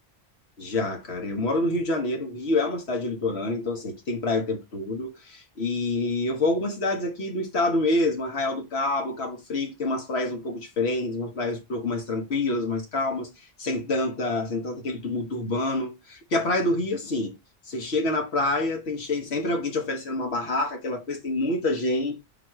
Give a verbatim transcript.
Já, cara, eu moro no Rio de Janeiro. O Rio é uma cidade litorânea, então assim, aqui tem praia o tempo todo. E eu vou a algumas cidades aqui do estado mesmo, Arraial do Cabo, Cabo Frio, que tem umas praias um pouco diferentes, umas praias um pouco mais tranquilas, mais calmas, sem tanta, sem tanto aquele tumulto urbano. Porque a praia do Rio, assim, você chega na praia, tem cheio, sempre alguém te oferecendo uma barraca, aquela coisa, tem muita gente.